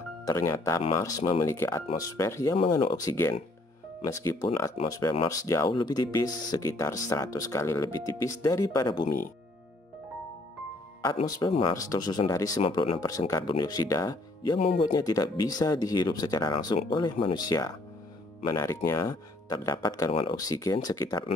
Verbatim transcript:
Ternyata Mars memiliki atmosfer yang mengandung oksigen. Meskipun atmosfer Mars jauh lebih tipis, sekitar seratus kali lebih tipis daripada Bumi. Atmosfer Mars tersusun dari sembilan puluh enam persen karbon dioksida yang membuatnya tidak bisa dihirup secara langsung oleh manusia. Menariknya, terdapat kandungan oksigen sekitar